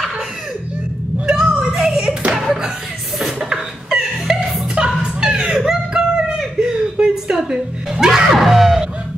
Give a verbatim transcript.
No, dang it, stop recording. It stopped recording. Wait, stop it.